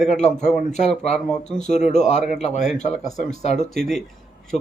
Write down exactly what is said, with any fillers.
ఐదు గంటల ముప్పై మూడు నిమిషాలకు ప్రారంభమవుతుంది. సూర్యుడు ఆరు గంటల పదిహేను నిమిషాలకు అస్తమిస్తాడు. తిథి